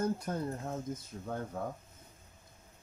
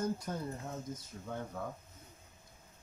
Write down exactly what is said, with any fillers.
At the same time, you have this reviver